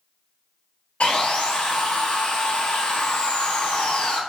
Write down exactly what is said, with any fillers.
(no speech)